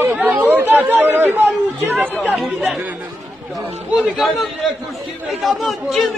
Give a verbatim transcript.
Unikament